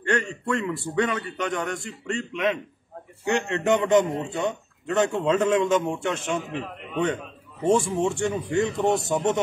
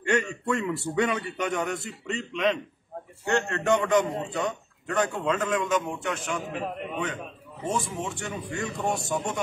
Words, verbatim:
ਇਹ ਇੱਕੋ ਹੀ ਮਨਸੂਬੇ ਨਾਲ ਕੀਤਾ ਜਾ ਰਿਹਾ ਸੀ, ਪ੍ਰੀ ਪਲਾਨ ਕਿ ਐਡਾ ਵੱਡਾ ਮੋਰਚਾ ਜਿਹੜਾ ਇੱਕ ਵਰਲਡ ਲੈਵਲ ਦਾ ਮੋਰਚਾ ਸ਼ਾਂਤਮਈ ਹੋਇਆ, ਉਸ ਮੋਰਚੇ ਨੂੰ ਫੇਲ ਕਰੋ, ਸਾਬੋਤਾਜ